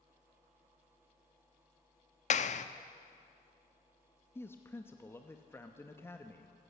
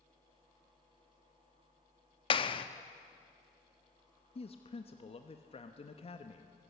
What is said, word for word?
He is principal of the Frampton Academy.